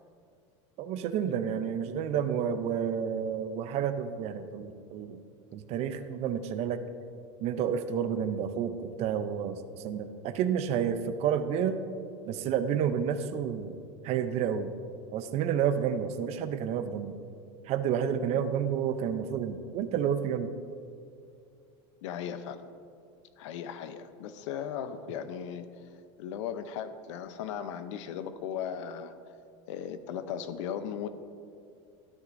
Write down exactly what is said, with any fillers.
مش هتندم يعني، مش هتندم و... و... وحاجة تف- يعني في ال- في التاريخ تفضل متشالة لك، إن أنت وقفت برضه جنب أخوك وبتاع وسندك. أكيد مش هيفكرك بيها، بس لا، بينه وبين نفسه حاجة كبيرة أوي. أصل مين اللي هيقف جنبه؟ أصل مفيش حد كان هيقف جنبه. الحد الوحيد اللي كان هيقف جنبه هو كان المفروض أنت، وأنت اللي وقفت جنبه. دي حقيقة فعلا. حقيقة حقيقة، بس آه، يعني اللي هو بنحاول يعني. أصل أنا ما عنديش يا دوبك هو آه، تلاتة صبيان